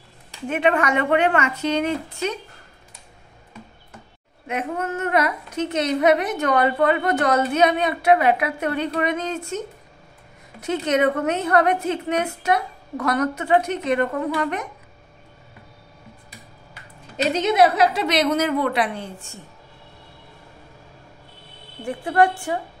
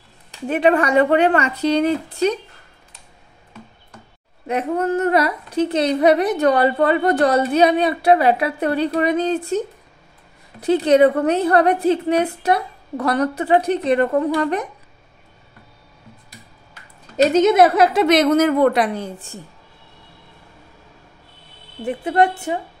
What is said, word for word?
যেটা ভালো করে মাখিয়ে নিচ্ছি। দেখো বন্ধুরা, ঠিক এইভাবে অল্প অল্প জল দিয়ে আমি একটা ব্যাটার তৈরি করে নিয়েছি। ঠিক এরকমই হবে থিকনেসটা, ঘনত্বটা ঠিক এরকম হবে। এদিকে দেখো একটা বেগুনের বোটা নিয়েছি, দেখতে পাচ্ছ।